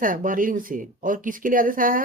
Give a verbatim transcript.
है बर्लिन से। और किसके लिए आदेश आया है?